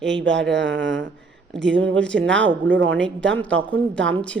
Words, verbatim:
এইবার দিদিমণি বলছে না ওগুলোর অনেক দাম, তখন দাম ছিল